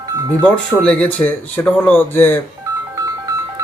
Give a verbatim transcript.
বিমর্ষ লেগেছে সেটা হলো যে